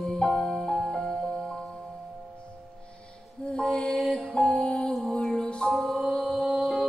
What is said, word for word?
Dejo los ojos.